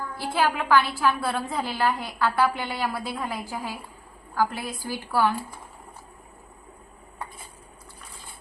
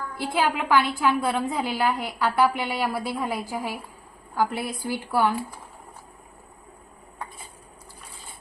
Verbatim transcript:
इथे आपलं पाणी छान गरम झालेलं आहे। आता आपल्याला यामध्ये घालायचे आहे आपले स्वीट कॉर्न।